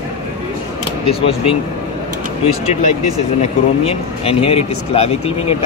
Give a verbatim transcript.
This was being twisted like this as an acromion, and here it is clavicle being attached.